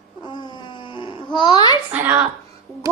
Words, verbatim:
horse,